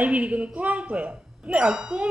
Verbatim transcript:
아이비리그는 꿈한 거예요. 근데 아, 꿈